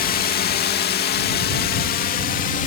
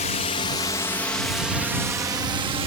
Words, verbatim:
(no speech)